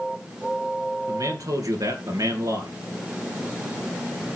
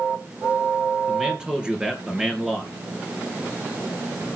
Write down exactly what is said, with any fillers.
The man told you that, the man lied.